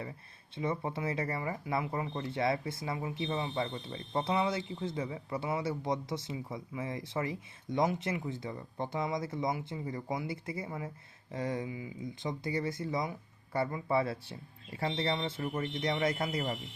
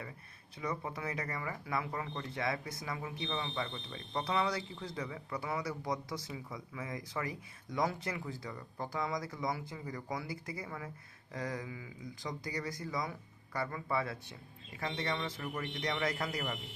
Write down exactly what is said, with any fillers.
যাবে। চলো প্রথমে এটাকে আমরা নামকরণ করি, যে আইএফএসসি নামকরণ কীভাবে আমরা বার করতে পারি। প্রথমে আমাদের কী খুঁজতে হবে, প্রথমে আমাদের বদ্ধ শৃঙ্খল মানে সরি লং চেন খুঁজতে হবে। প্রথমে আমাদেরকে লং চেন খুঁজতে হবে, কোন দিক থেকে মানে সব থেকে বেশি লং কার্বন পাওয়া যাচ্ছে, এখান থেকে আমরা শুরু করি। যদি আমরা এখান থেকে ভাবি